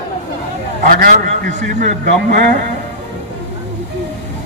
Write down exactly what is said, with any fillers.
अगर किसी में दम है